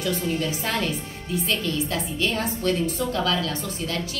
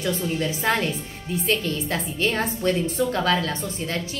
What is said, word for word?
Derechos universales dice que estas ideas pueden socavar la sociedad china.